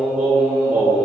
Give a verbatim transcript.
Bum bum